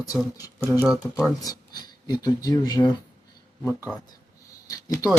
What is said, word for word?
центр, прижати пальцем і тоді вже вмикати. І то